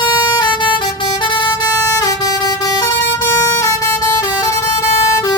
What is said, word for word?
(no speech)